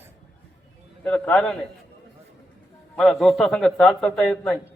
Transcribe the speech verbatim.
त्याला कारण आहे, मला दोस्ता संग चाल चालता येत नाही.